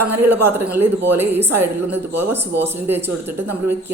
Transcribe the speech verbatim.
അങ്ങനെയുള്ള പാത്രങ്ങളിൽ ഇതുപോലെ ഈ സൈഡിലൊന്ന് ഇതുപോലെ കുറച്ച് വാസലിൻ തേച്ച് കൊടുത്തിട്ട് നമ്മൾ വെക്കുക.